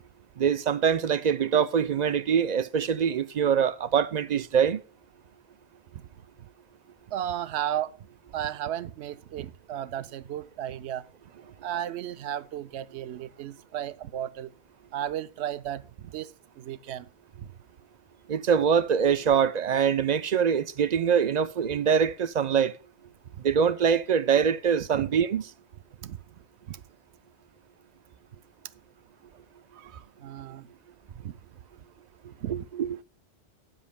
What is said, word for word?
There's sometimes like a bit of a humidity, especially if your uh, apartment is dry. Uh, have I haven't made it. Uh, that's a good idea. I will have to get a little spray bottle. I will try that this weekend. It's a worth a shot, and make sure it's getting uh, enough indirect sunlight. They don't like uh, direct uh, sunbeams. Uh,